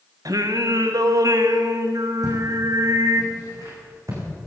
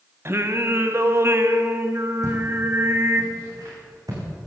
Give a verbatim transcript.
(no speech)